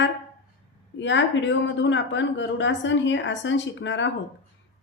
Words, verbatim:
या व्हिडिओमधून आपण गरुडासन हे आसन शिकणार आहोत।